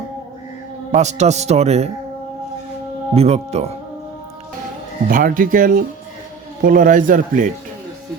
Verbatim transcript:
পাঁচটা স্তরে বিভক্ত। Vertical polariser plate